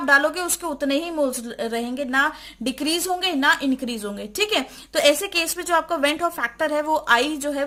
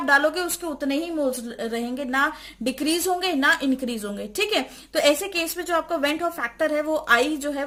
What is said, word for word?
डालोगे उसके उतने ही मोल्स रहेंगे, ना डिक्रीज होंगे ना इंक्रीज होंगे, ठीक है। तो ऐसे केस में जो आपका वेंट हॉफ फैक्टर है वो आई जो है